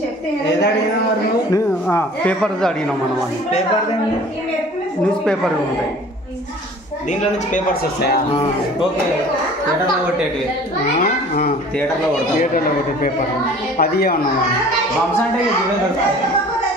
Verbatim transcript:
Paper అడిగినాం మనం. Paper news paper ఉంటాయి దీంట్లో నుంచి పేపర్స్ వస్తాయి. ఓకే థియేటర్లో కొట్టేటి థియేటర్లో కొట్టే థియేటర్లో కొట్టే పేపర్ అది ఏమన్నా బంప్స్ అంటే